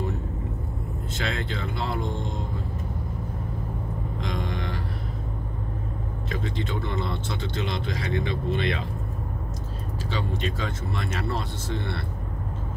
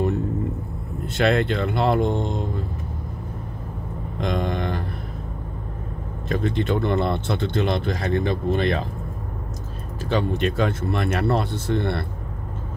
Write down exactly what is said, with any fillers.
xe chờ lo luôn cho cái đi đâu nó là sau từ từ là tôi hai đến đâu cũng này vậy cái một cái cái chúng mà nhắn nó xứ xứ này